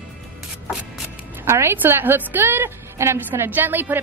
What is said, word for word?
All right, so that looks good, and I'm just gonna gently put it